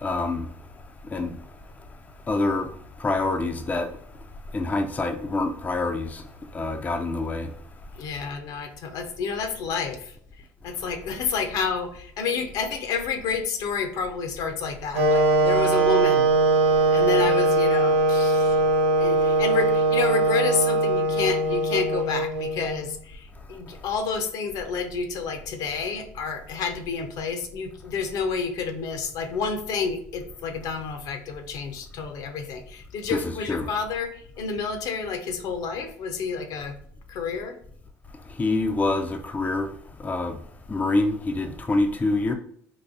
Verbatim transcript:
um, and other priorities that in hindsight weren't priorities uh, got in the way. Yeah, no, I t- that's, you know, that's life. That's like, that's like how, I mean, you, I think every great story probably starts like that. Like, there was a woman, and then I was, you know, and, and re- you know, regret is something you can't, you can't go back, because all those things that led you to like today are, had to be in place. You, there's no way you could have missed, like one thing, it's like a domino effect, it would change totally everything. Did your, was true. your father in the military like his whole life? Was he like a career? He was a career uh, Marine. He did twenty-two years.